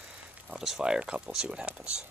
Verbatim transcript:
I'll just fire a couple, see what happens.